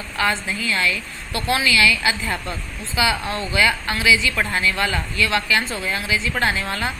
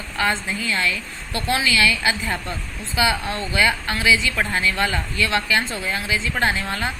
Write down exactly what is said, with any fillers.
आज नहीं आए तो कौन नहीं आए? अध्यापक। उसका हो गया अंग्रेजी पढ़ाने वाला, ये वाक्यांश हो गया अंग्रेजी पढ़ाने वाला।